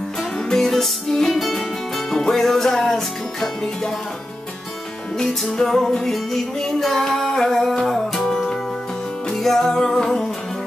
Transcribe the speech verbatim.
me to see the way those eyes can cut me down. I need to know you need me now. We are on